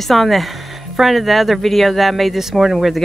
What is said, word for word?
It's on the front of the other video that I made this morning where the